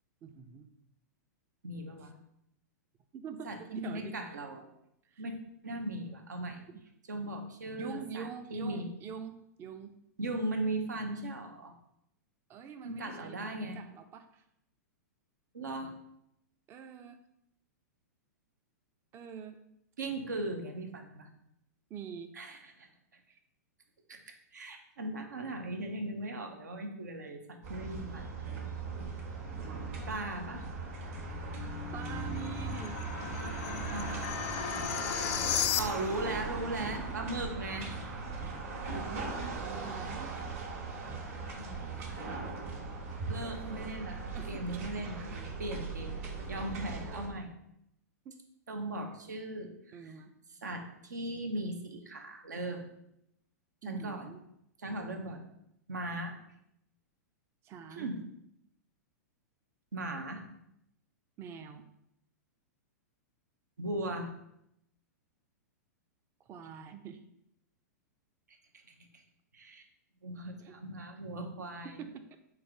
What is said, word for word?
อือหือมีปะวะสัตว์ที่มันไม่เดี๋ยวดิกัดเราอะไม่น่ามีวะเอาใหม่จงบอกชื่อยุงยุงสัตว์ที่ยุงมียุงยุงยุงมันมีฟันใช่หรอเอ้ยมันไม่ได้มันกัดเราใช้ได้ไงฟันกัดเราปะหรอเออเออกิ้งกือเนี่ยมีฟันปะมีฉันตั้งคำถามนี้ฉันยังนึกไม่ออกเลยว่ามันคืออะไรสัตว์ที่ไม่มีฟันปลาปะปลามีอ๋อรู้แล้วรู้แล้วปลาหมึกไงเลิกไม่เล่นละเกมนี้ไม่เล่นละเปลี่ยนเกมยอมแพ้เอาใหม่ต้องบอกชื่อเออมาสัตว์ที่มีสีขาเริ่มฉันก่อนฉันขอเริ่มก่อนม้าช้างหมาแมววัวควายวัวช้างม้าวัวควาย